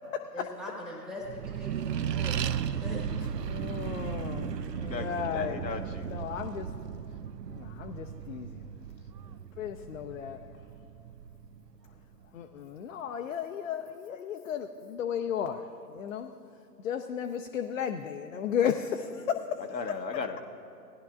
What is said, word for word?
Listen, I've been investigating. That's daddy, don't you? No, I'm just, I'm just teasing. Prince know that. Mm-mm. No, you're, you're, you're good the way you are, you know? Just never skip leg day, and I'm good. I gotta, I gotta